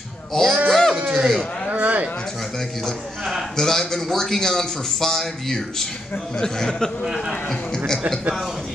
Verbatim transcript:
All Yay! Great material. All right. That's right, thank you. That, that I've been working on for five years. Okay.